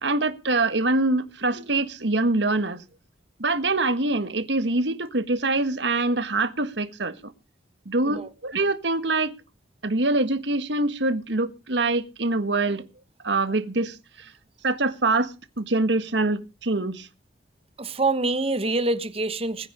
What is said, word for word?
and that uh, even frustrates young learners. But then again, it is easy to criticize and hard to fix also. Do Yes. what do you think like real education should look like in a world uh, with this such a fast generational change? For me, real education sh-